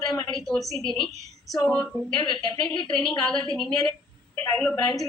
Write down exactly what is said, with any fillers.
ಮಾಡಿ ತೋರಿಸಿದ್ದೀನಿ. So definitely training ಆಗುತ್ತೆ. ನಿನ್ನೆ ಬ್ಯಾಂಗ್ಳೂರ್ ಬ್ರಾಂಚ್